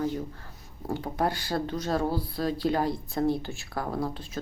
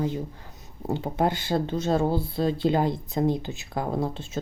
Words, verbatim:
По-перше, дуже розділяється ниточка, вона то що